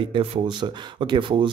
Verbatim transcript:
Air Force. Okay, Force